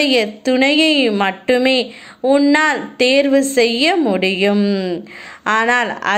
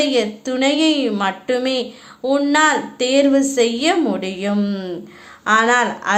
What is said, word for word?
துணையை மட்டுமே உன்னால் தேர்வு செய்ய முடியும். ஆனால்